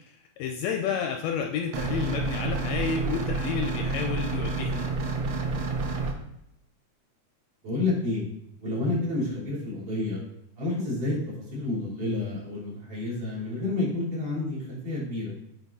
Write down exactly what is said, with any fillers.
إزاي بقى أفرّق بين التحليل المبني على حقايق والتحليل اللي بيحاول يوجّهني؟ باقول لك إيه، ولو أنا كده مش خبير في القضية، ألاحظ إزاي التفاصيل المضللة أو المتحيزة من غير ما يكون كده عندي خلفية كبيرة؟